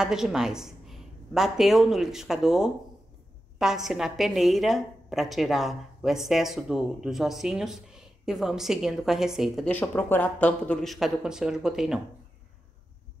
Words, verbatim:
nada demais. Bateu no liquidificador, passe na peneira para tirar o excesso do, dos ossinhos e vamos seguindo com a receita. Deixa eu procurar a tampa do liquidificador quando eu botei não.